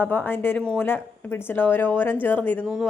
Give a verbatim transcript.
അപ്പോൾ അതിൻ്റെ ഒരു മൂല പിടിച്ചല്ലോ, ഓരോ ഓരം ചേർന്നിരുന്നു എന്ന്